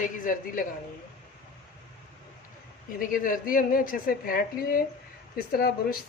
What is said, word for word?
की जर्दी लगानी है। ये देखिए जर्दी हमने अच्छे से फेंट ली है। इस तरह ब्रश